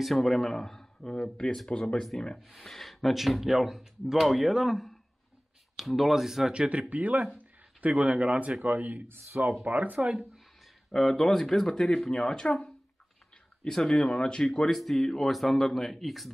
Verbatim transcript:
Nisi imao vremena prije se pozabaviti s time. Znači, jel, dva u jedan, dolazi sa četiri pile, tri godine garancije kao i sav Parkside, dolazi bez baterije punjača i sad vidimo, znači koristi ove standardne X